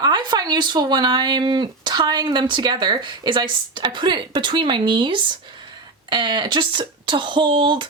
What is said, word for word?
I find useful when I'm tying them together is I, I put it between my knees uh, just to hold